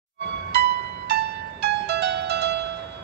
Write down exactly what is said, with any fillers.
(no speech)